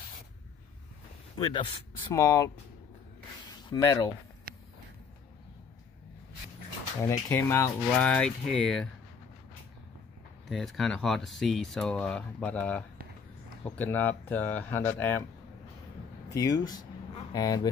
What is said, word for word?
with a small metal, and it came out right here. It's kind of hard to see, so uh, but uh, hooking up the one hundred amp fuse, and we